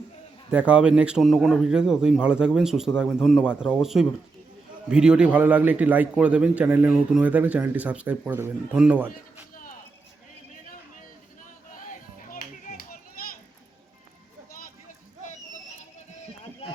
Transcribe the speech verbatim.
দেখা হবে নেক্সট অন্য কোনো ভিডিওতে। ততদিন ভালো থাকবেন, সুস্থ থাকবেন, ধন্যবাদ। আর অবশ্যই ভিডিওটি ভালো লাগলে একটি লাইক করে দেবেন, চ্যানেলে নতুন হয়ে থাকলে চ্যানেলটি সাবস্ক্রাইব করে দেবেন। ধন্যবাদ।